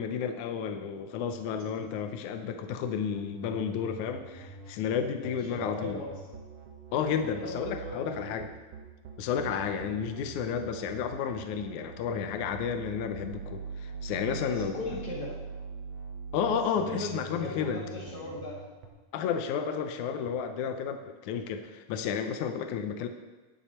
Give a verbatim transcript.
المدينة الأول وخلاص بقى، اللي هو أنت مفيش قدك وتاخد البالون دور، فاهم؟ السيناريوهات دي بتيجي في دماغي على طول. اه جدا. بس اقول لك هقول لك على حاجه بس اقول لك على حاجه يعني مش دي السيناريوهات بس، يعني ده يعتبر مش غريب، يعني يعتبر هي حاجه عاديه بما اننا بنحب الكوره. بس يعني مثلا لو اه اه اه تحس ان اغلبنا كده. اغلب الشباب اغلب الشباب اللي هو قدنا وكده بتلاقيهم كده. بس يعني مثلا بقول لك انك بكلم